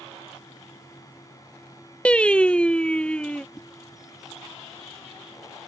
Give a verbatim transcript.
(no speech)